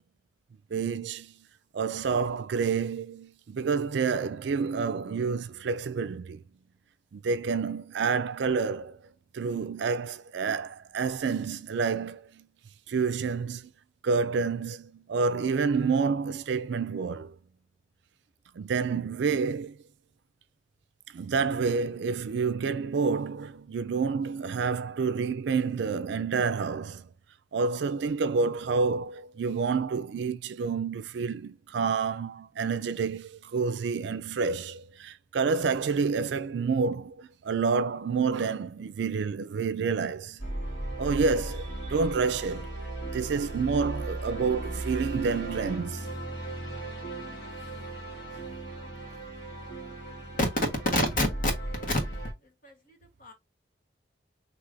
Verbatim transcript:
beige, or soft gray because they give uh, you flexibility. They can add color through ex- a- accents like cushions, curtains, or even more statement wall. Then way that way, if you get bored, you don't have to repaint the entire house. Also, think about how you want to each room to feel calm, energetic, cozy, and fresh. Colors actually affect mood a lot more than we, real, we realize. Oh, yes, don't rush it. This is more about feeling than trends. Especially the part